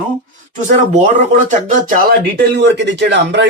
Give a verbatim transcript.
చూసారా, బోర్డర్ కూడా చక్కగా చాలా డీటెయిలింగ్ వర్క్ ఇది ఇచ్చాడు. ఎంబ్రాయిడరీ